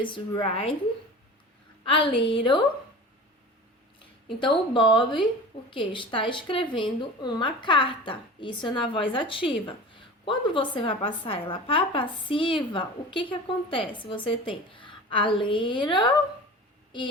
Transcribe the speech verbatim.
is riding a little. Então, o Bob, o que? Está escrevendo uma carta. Isso é na voz ativa. Quando você vai passar ela para a passiva, o que que acontece? Você tem a little